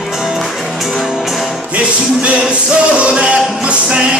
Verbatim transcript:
Yes, you never saw that Mustang.